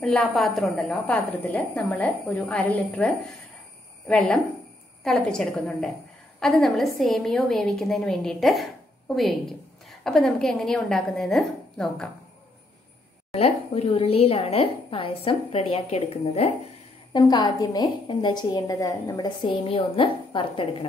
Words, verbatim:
ഉള്ള ആ പാത്രം ഉണ്ടല്ലോ, ആ പാത്രത്തിൽ നമ്മൾ ഒരു അര ലിറ്റർ വെള്ളം തിളപ്പിച്ചെടുക്കുന്നുണ്ട്. അത് നമ്മൾ സേമിയോ വേവിക്കുന്നതിന് വേണ്ടിയിട്ട് ഉപയോഗിക്കും. അപ്പോൾ നമുക്ക് എങ്ങനെയാണ് ഉണ്ടാക്കുന്നതെന്ന് നോക്കാം. നമ്മൾ ഒരു ഉരുളിയിലാണ് പായസം റെഡിയാക്കി എടുക്കുന്നത്. നമുക്ക് ആദ്യമേ എന്താ ചെയ്യേണ്ടത്, നമ്മുടെ സേമിയ ഒന്ന് വറുത്തെടുക്കണം.